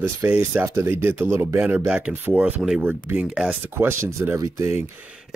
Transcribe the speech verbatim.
his face after they did the little banner back and forth when they were being asked the questions and everything.